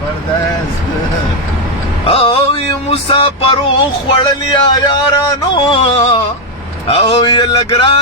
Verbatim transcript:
او ی مسافرو خوړلیا یارانو او ی لګران